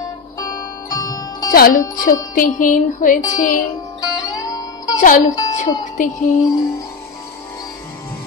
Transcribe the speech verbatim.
চালক শক্তিহীন হয়েছে, চালক শক্তিহীন।